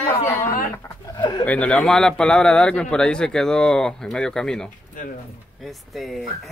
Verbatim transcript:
Bueno, le vamos a dar la palabra a Darwin, por ahí se quedó en medio camino. Este...